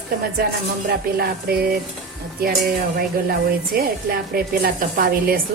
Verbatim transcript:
મજાના મમરા પેલા આપણે અત્યારે હવાઈ ગયેલા હોય છે એટલે આપણે પેલા તપાવી લેશું.